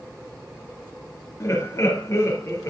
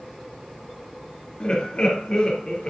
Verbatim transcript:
(no speech)